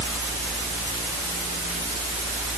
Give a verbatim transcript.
(no speech)